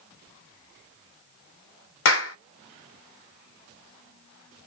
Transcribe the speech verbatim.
(no speech)